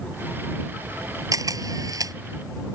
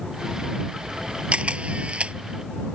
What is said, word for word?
(no speech)